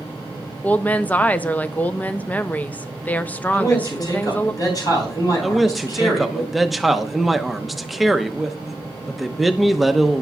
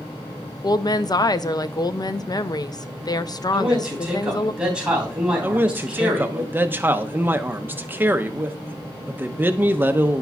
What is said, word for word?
Old men's eyes are like old men's memories. They are strongest. I went to take up a dead child in my arms. I went to take up a dead child in my arms to carry it with me, but they bid me let it alone.